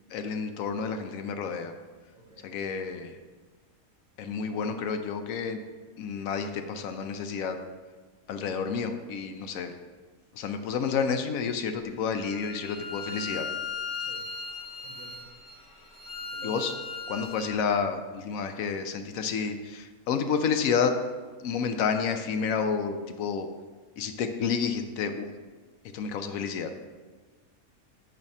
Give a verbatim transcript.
el entorno de la gente que me rodea. O sea que es muy bueno, creo yo, que nadie esté pasando necesidad alrededor mío. Y no sé, o sea, me puse a pensar en eso y me dio cierto tipo de alivio y cierto tipo de felicidad. Sí, entiendo. ¿Y vos? ¿Cuándo fue así la última vez que sentiste así algún tipo de felicidad momentánea, efímera o tipo, hiciste clic y dijiste, "Uh, esto me causa felicidad"?